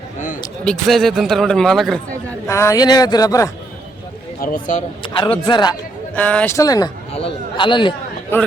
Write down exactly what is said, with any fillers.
Big size ಐತೆ ಅಂತಾರೆ ನೋಡ್ರಿ ಮಾಲಕ್ರಿ. ಏನು ಹೇಳ್ತೀರಿ ಅಬ್ಬರ? ಅರವತ್ತು ಸಾವಿರ ಅರವತ್ತು ಸಾವಿರ ಎಷ್ಟಲ್ಲ ಇನ್ನ ಅಲ್ಲಲ್ಲಿ ನೋಡ್ರಿ